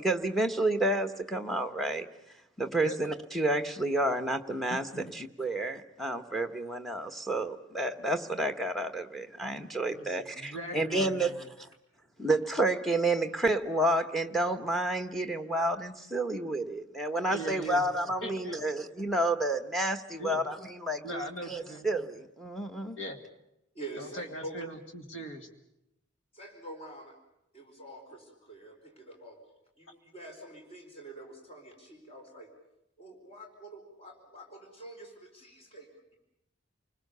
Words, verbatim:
because eventually that has to come out, right? The person that you actually are, not the mask that you wear um, for everyone else. So that that's what I got out of it. I enjoyed that. And then the the twerking and the crip walk, and don't mind getting wild and silly with it. And when I say wild, I don't mean the, you know, the nasty wild. I mean like just being silly. Mm-hmm. Yeah. Yeah. Don't take that too serious. Second go round, it was all crystal clear. I pick it up. All you you had so many things in there that was tongue in cheek. I was like, well, why go to why, why go to Junior's for the cheesecake?